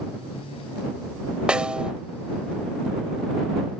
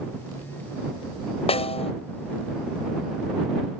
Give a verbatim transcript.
(no speech)